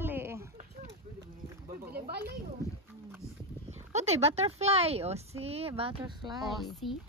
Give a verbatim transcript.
Bali. Oh, ito butterfly. Oh, see? Butterfly. Oh, see?